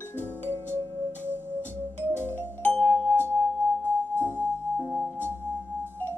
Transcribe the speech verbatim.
(no speech)